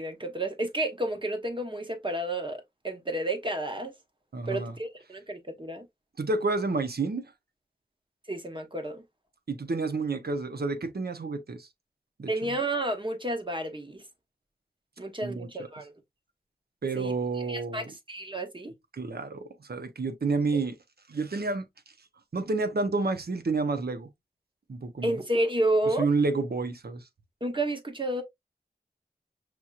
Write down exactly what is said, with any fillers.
que otras. Es que como que no tengo muy separado entre décadas. Ajá. ¿Pero tú tienes alguna caricatura? ¿Tú te acuerdas de Maizin? Sí, sí me acuerdo. ¿Y tú tenías muñecas? De, o sea, ¿de qué tenías juguetes? Tenía chino? muchas Barbies. Muchas, muchas, muchas Barbies. Pero... Sí, ¿tenías Max Steel o así? Claro, o sea, de que yo tenía mi... Yo tenía... No tenía tanto Max Steel, tenía más Lego. Un poco ¿En más. serio? Yo soy un Lego boy, ¿sabes? Nunca había escuchado